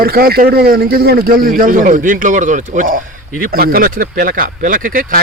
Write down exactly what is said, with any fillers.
దీంట్లో కూడా చూడొచ్చు. ఇది పక్కన వచ్చిన పిలక పిలకకి